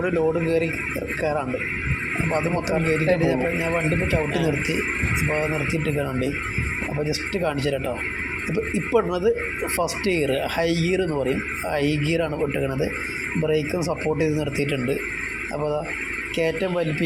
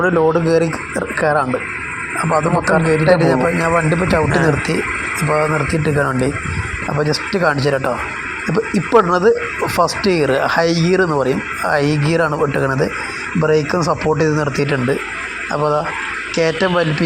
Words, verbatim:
ഒരു ലോഡ് കയറി കയറാണ്ട്. അപ്പോൾ അത് മൊത്തം കയറിയിട്ട് അപ്പോൾ ഞാൻ വണ്ടി ഇപ്പോൾ ചവിട്ടി നിർത്തി. അപ്പോൾ നിർത്തിയിട്ടിരിക്കാൻ വണ്ടി. അപ്പോൾ ജസ്റ്റ് കാണിച്ചു തരാം കേട്ടോ. ഇപ്പോൾ ഇപ്പോൾ ഇടുന്നത് ഫസ്റ്റ് ഗിയർ, ഹൈ ഗിയർ എന്ന് പറയും. ഹൈ ഗിയറാണ് ഇട്ടിരിക്കുന്നത്. ബ്രേക്കും സപ്പോർട്ട് ചെയ്ത് നിർത്തിയിട്ടുണ്ട്. അപ്പോൾ അതാ കയറ്റം വലിപ്പി